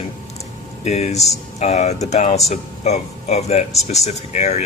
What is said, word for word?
is uh, the balance of, of, of that specific area.